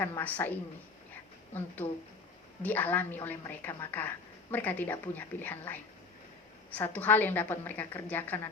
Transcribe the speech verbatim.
masa ini ya, untuk dialami oleh mereka, maka mereka tidak punya pilihan lain. Satu hal yang dapat mereka kerjakan